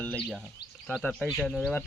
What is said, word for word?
લઈ જા તાતા પૈસા નો વ્યવહાર